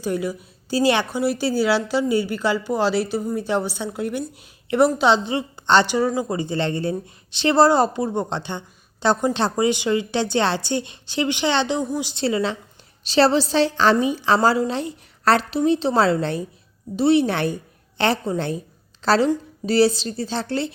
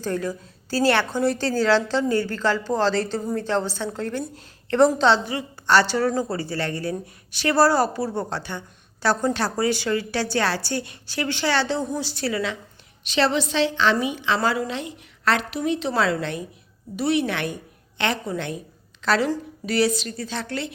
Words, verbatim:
হইল। তিনি এখন হইতে নিরন্তর নির্বিকল্প অদ্বৈত ভূমিতে অবস্থান করিবেন এবং তদ্রূপ আচরণও করিতে লাগিলেন। সে বড় অপূর্ব কথা। তখন ঠাকুরের শরীরটা যে আছে সে বিষয়ে আদৌ হুঁশ ছিল না। সে অবস্থায় আমি আমারও নাই, আর তুমি তোমারও নাই, দুই নাই, একও নাই। কারণ দুইয়ের স্মৃতি থাকলে